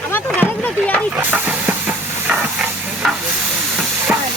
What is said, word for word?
আমার তো গাড়িগুলো দিয়ে